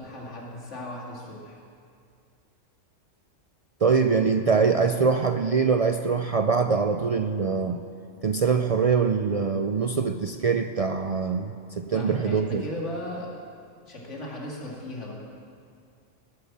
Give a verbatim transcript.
لحد الساعة واحدة الصبح. طيب يعني انت عاي- عايز تروحها بالليل ولا عايز تروحها بعد على طول ال- تمثال الحرية وال- والنصب التذكاري بتاع لا، سبتمبر ما هي انت حداشر؟ كده بقى شكلنا هنسهر فيها بقى.